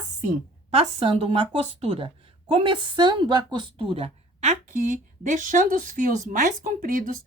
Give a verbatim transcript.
assim, passando uma costura, começando a costura aqui, deixando os fios mais compridos